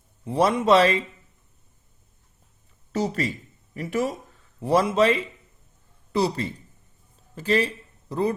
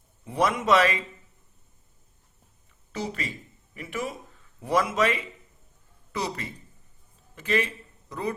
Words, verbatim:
one by two p into one by two p. Okay, root